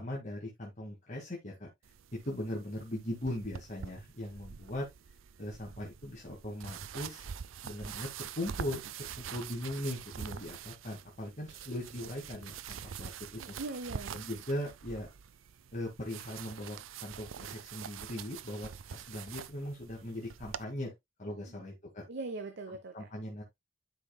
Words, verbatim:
Sama dari kantong kresek ya, Kak, itu benar-benar biji bun biasanya yang membuat, eee, sampah itu bisa otomatis benar-benar terkumpul terkumpul di bumi gitu mau diapakan, apalagi kan sulit diuraikan ya sampah plastik itu. Iya iya. Dan juga ya, eee, perihal membawa kantong plastik sendiri bawa tas belanja itu memang sudah menjadi kampanye kalau nggak salah itu, Kak. Iya iya, betul betul, Kak. Kampanye